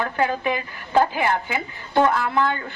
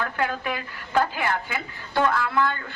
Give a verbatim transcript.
ফেরতের পথে আছেন। তো আমার